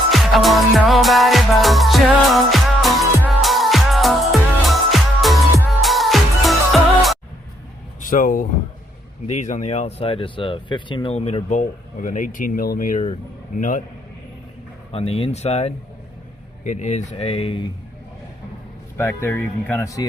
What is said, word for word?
I want nobody but you. Oh. So these on the outside is a fifteen millimeter bolt with an eighteen millimeter nut. On the inside, it is a, it's back there, you can kind of see it.